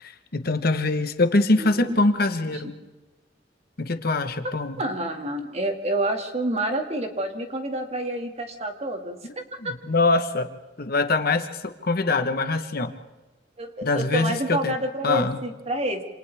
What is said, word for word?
Então, talvez. Eu pensei em fazer pão caseiro. O que tu acha, pão? Ah, eu, eu acho maravilha. Pode me convidar para ir aí testar todos. Nossa, tu vai estar mais que convidada, mas assim, ó, Eu das eu tô vezes mais que eu tenho. empolgada para esse, Ah. para esse.